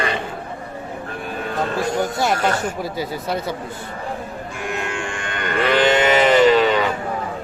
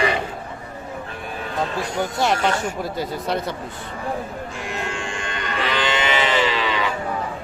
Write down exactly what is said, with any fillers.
ছাব্বিশ বলছে আর পাঁচশো উপরে চাইছে সাড়ে ছাব্বিশ।